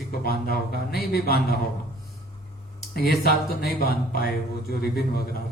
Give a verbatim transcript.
को बांधा होगा, नहीं भी बांधा होगा, ये साल तो नहीं बांध पाए वो जो रिबिन वगैरह